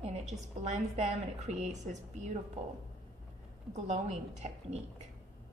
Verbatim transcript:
and it just blends them and it creates this beautiful glowing technique.